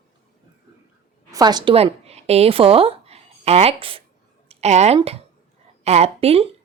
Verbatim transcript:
First one, A for axe, ant, apple,